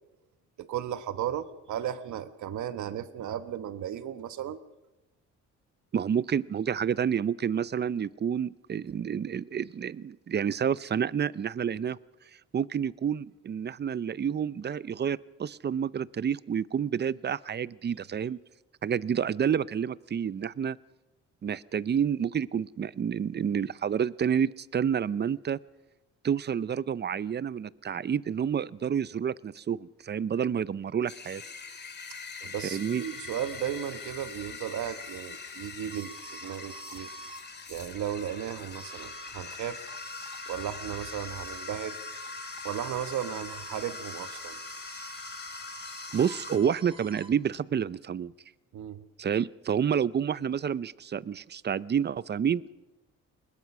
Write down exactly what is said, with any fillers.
لكل حضارة، هل احنا كمان هنفنى قبل ما نلاقيهم مثلا؟ ما هو ممكن ممكن حاجة تانية، ممكن مثلا يكون يعني سبب فنائنا ان احنا لقيناهم. ممكن يكون ان احنا نلاقيهم ده يغير اصلا مجرى التاريخ ويكون بداية بقى حياة جديدة، فاهم؟ حاجة جديدة. ده اللي بكلمك فيه، ان احنا محتاجين، ممكن يكون م- ان إن الحضارات التانية دي بتستنى لما انت توصل لدرجة معينة من التعقيد ان هم يقدروا يظهروا لك نفسهم، فاهم؟ بدل ما يدمروا لك حياتك. بس فاهمني؟ في سؤال دايما كده بيفضل قاعد يعني يجي لي في دماغي كتير، يعني لو لقيناهم مثلا هنخاف، ولا احنا مثلا هننبهر، ولا احنا مثلا هنحاربهم اصلا؟ بص، هو احنا كبني ادمين بنخاف من اللي ما بنفهموش، مم. فاهم؟ فهم لو جم واحنا مثلا مش مستع- مش مستعدين او فاهمين،